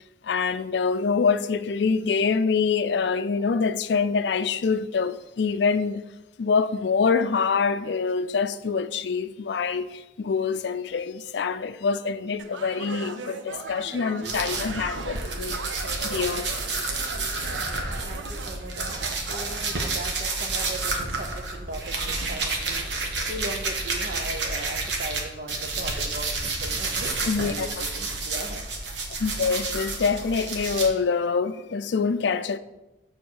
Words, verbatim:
and uh, your words literally gave me uh, you know that strength that I should uh, even work more hard uh, just to achieve my goals and dreams. And it was indeed a very good discussion and the time I had with you, dear. And thank you so much. And we will be back at some other interesting topic next time. And we, too long that we have uh, occupied on the topic of Yeah. mental health. Yeah. Yes, this definitely will uh, soon catch up.